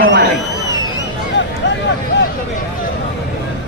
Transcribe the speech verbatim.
Bye.